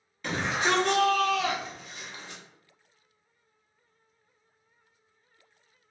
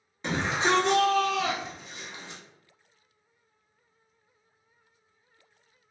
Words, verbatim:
Come on!